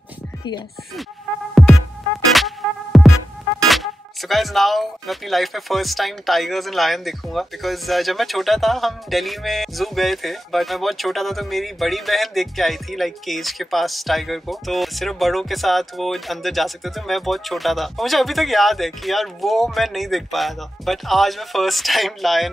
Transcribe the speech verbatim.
Yes. So guys, now मैं अपनी life में first time tigers and lion देखूंगा बिकॉज uh, जब मैं छोटा था हम दिल्ली में जू गए थे, बट मैं बहुत छोटा था तो मेरी बड़ी बहन देख के आई थी लाइक केज के पास टाइगर को, तो सिर्फ बड़ों के साथ वो अंदर जा सकते थे। मैं बहुत छोटा था, मुझे अभी तक याद है कि यार वो मैं नहीं देख पाया था, बट आज मैं फर्स्ट टाइम लायन